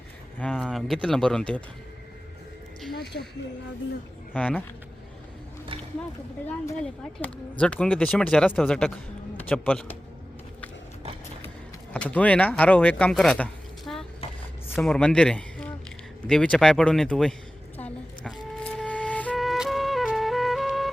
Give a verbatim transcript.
हां घेतील ना भरून ते हा ना झटकून घेते सिमेंटच्या रस्त्यावर झटक चप्पल. आता तू आहे ना अरे एक काम कर आता समोर मंदिर आहे देवीच्या पाय पडून ये तू वय.